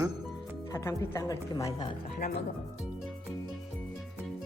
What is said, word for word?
응? 사탕 비싼 걸 이렇게 많이 사왔어. 하나 먹어.